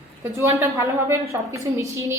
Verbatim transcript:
তো জোয়ানটা ভালোভাবে সব কিছু মিশিয়ে নিয়ে